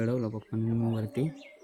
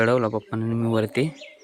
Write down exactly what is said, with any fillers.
चढवला पप्पांनी मी वरती.